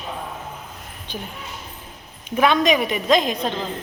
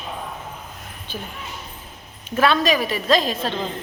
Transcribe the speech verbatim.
चलो ग्रामदेवत आहेत ग हे सर्व.